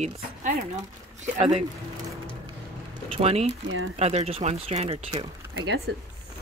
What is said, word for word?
I don't know. She, Are they twenty? Yeah. Are there just one strand or two? I guess it's